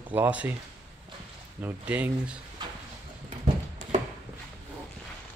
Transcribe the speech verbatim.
Glossy, no dings.